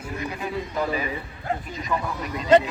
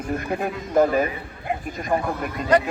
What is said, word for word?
দলের কিছু সংখ্যক ব্যক্তিদেরকে